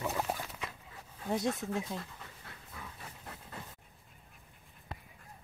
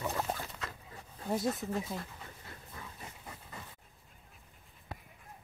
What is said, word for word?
Ложись, отдыхай.